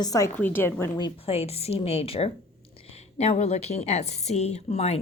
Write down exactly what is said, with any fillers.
just like we did when we played C major. Now we're looking at C minor.